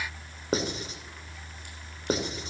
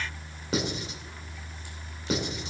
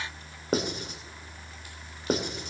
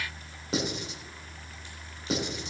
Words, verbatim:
(no speech)